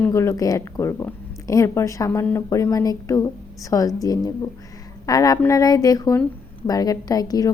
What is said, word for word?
গুলোকে অ্যাড করব। এরপর সামান্য পরিমাণে একটু সস দিয়ে নেব। আর আপনারাই দেখুন বার্গারটা কীরকম